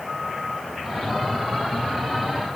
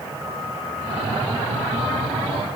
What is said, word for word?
(no speech)